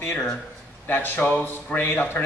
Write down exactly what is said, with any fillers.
theater that shows great alternative